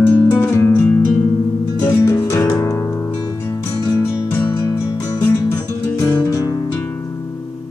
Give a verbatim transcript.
(no speech)